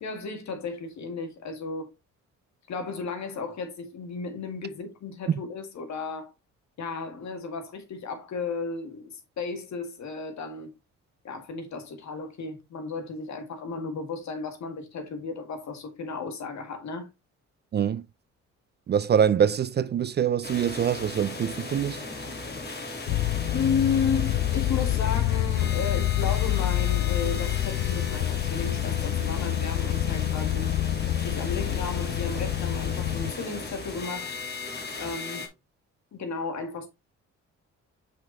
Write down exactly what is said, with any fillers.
Ja, sehe ich tatsächlich ähnlich. Also ich glaube, solange es auch jetzt nicht irgendwie mit einem gesippten Tattoo ist oder ja, ne, sowas richtig abgespacedes, äh, dann ja, finde ich das total okay. Man sollte sich einfach immer nur bewusst sein, was man sich tätowiert und was das so für eine Aussage hat, ne? Mhm. Was war dein bestes Tattoo bisher, was du jetzt so hast, was du am coolsten findest? Hm, ich muss sagen, äh, ich glaube, mein äh, das Tattoo mit meiner Zwillingsschwester zusammen, wir haben uns halt quasi ich am linken Arm und sie am rechten Arm einfach so ein Zwillingstattoo gemacht. Ähm, genau, einfach